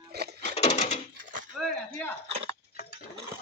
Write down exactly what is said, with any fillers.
เฮ้ยเที่ย